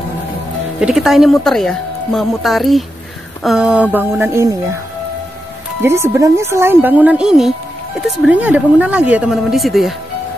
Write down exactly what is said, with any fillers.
Jadi kita ini muter ya, memutari uh, bangunan ini ya. Jadi sebenarnya selain bangunan ini, itu sebenarnya ada bangunan lagi ya teman-teman di situ ya.